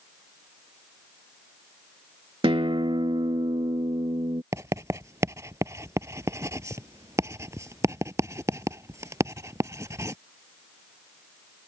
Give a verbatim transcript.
(no speech)